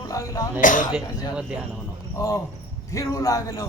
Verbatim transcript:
लागला नैवेद्य नैवेद्य आणू नको ओ फिरू लागलो